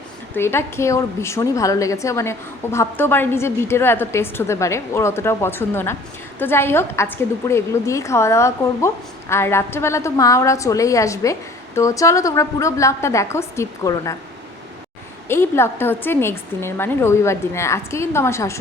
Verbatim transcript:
তো এটা খেয়ে ওর ভীষণই ভালো লেগেছে, মানে ও ভাবতেও পারেনি যে বিটেরও এত টেস্ট হতে পারে, ওর অতটাও পছন্দ না। তো যাই হোক, আজকে দুপুরে এগুলো দিয়েই খাওয়া দাওয়া করব, আর রাত্রেবেলা তো মা ওরা চলেই আসবে। তো চলো তোমরা পুরো ব্লগটা দেখো, স্কিপ করো না। এই ব্লগটা হচ্ছে নেক্সট দিনের, মানে রবিবার দিনের। আজকে কিন্তু আমার শাশুড়ি